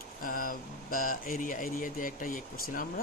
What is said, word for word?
Area area দিয়ে একটা ইয়ে করছিলাম আমরা।